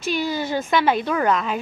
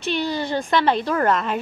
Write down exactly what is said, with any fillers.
这是三百一对儿啊，还是？